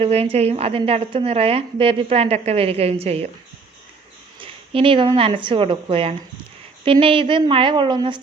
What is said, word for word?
വരികയും ചെയ്യും. അതിൻ്റെ അടുത്ത് നിറയെ ബേബി പ്ലാന്റ് ഒക്കെ വരികയും ചെയ്യും. ഇനി ഇതൊന്ന് നനച്ച് കൊടുക്കുകയാണ്. പിന്നെ ഇത് മഴ കൊള്ളുന്ന